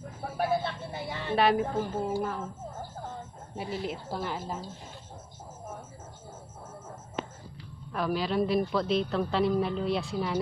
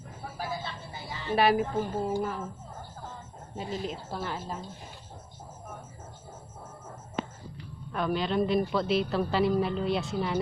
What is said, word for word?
Ang dami pong bunga, oh. Naliliit pa nga lang. Oh, meron din po ditong tanim na luya si Nanay.